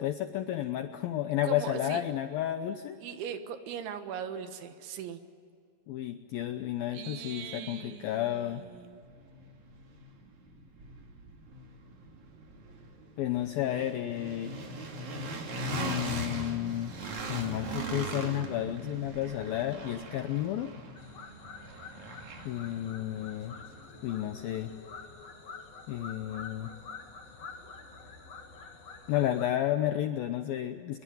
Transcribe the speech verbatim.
¿Puede ser tanto en el mar como en agua Como, salada y en sí, agua dulce? y, eh, co- y en agua dulce, sí. Uy, Dios, uy, no, eso sí está complicado. Pues no sé, a ver, eh, mm, animal que puede estar en agua dulce, en agua salada y es carnívoro. Eh, uy, no sé. Eh, no, la verdad me rindo, no sé. Es